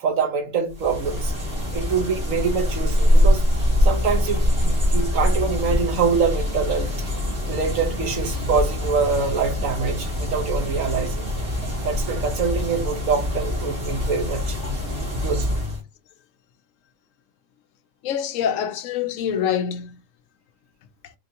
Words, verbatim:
for the mental problems, it will be very much useful because sometimes you, you can't even imagine how the mental health related issues causing your uh, life damage without even realizing. That's why consulting a good doctor would be very much useful. Yes, you're absolutely right.